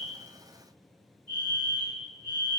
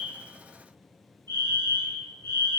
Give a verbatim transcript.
(no speech)